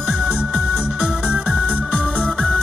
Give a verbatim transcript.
(no speech)